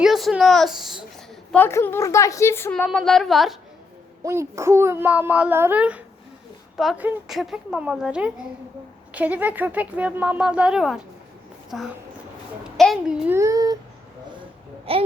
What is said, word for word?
Biliyorsunuz. Bakın burada hiç mamaları var. Uyku mamaları. Bakın köpek mamaları. Kedi ve köpek ve mamaları var. En büyüğü